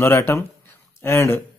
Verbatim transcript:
donor atom, and